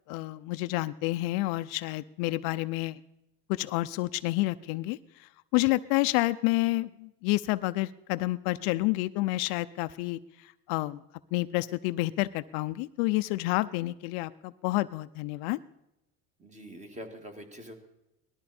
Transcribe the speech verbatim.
अ, मुझे जानते हैं और शायद मेरे बारे में कुछ और सोच नहीं रखेंगे। मुझे लगता है शायद मैं ये सब अगर कदम पर चलूँगी तो मैं शायद काफ़ी अ, अपनी प्रस्तुति बेहतर कर पाऊँगी। तो ये सुझाव देने के लिए आपका बहुत-बहुत धन्यवाद। जी, देखिए आपने काफ़ी अच्छे से